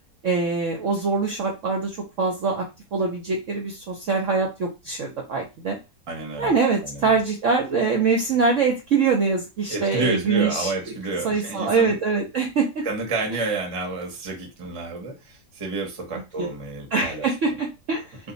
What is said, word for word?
Eee, o zorlu şartlarda çok fazla aktif olabilecekleri bir sosyal hayat yok dışarıda belki de. Aynen öyle, Yani, evet, aynen öyle. tercihler, eee, mevsimler de etkiliyor ne yazık ki. İşte, Etkiliyor, eee, etkiliyor. Hava güneş etkiliyor. sayısı Evet, İnsanın evet. kanı kaynıyor yani hava sıcak iklimlerde. Seviyoruz sokakta olmayı, paylaşmayı.